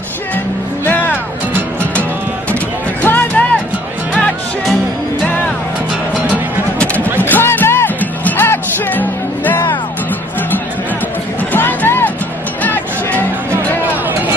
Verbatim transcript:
Action now! Climate action now! Climate action now! Climate action now!